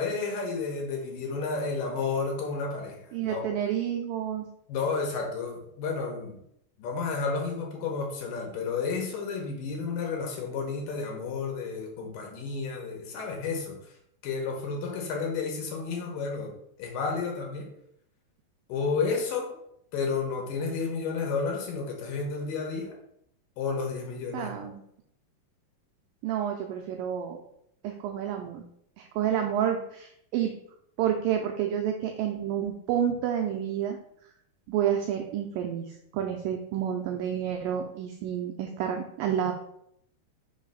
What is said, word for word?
pareja y de, de vivir una, el amor con una pareja. Y de No, tener hijos. no, exacto. Bueno, vamos a dejar los hijos como opcional, pero eso de vivir una relación bonita de amor, de compañía, de, ¿sabes? Eso, que los frutos que salen de ahí si son hijos, bueno, es válido también. O eso, pero no tienes diez millones de dólares, sino que estás viviendo el día a día, o los diez millones. Ah, no, yo prefiero escoger el amor. Escoge el amor. ¿Y por qué? Porque yo sé que en un punto de mi vida voy a ser infeliz con ese montón de dinero y sin estar al lado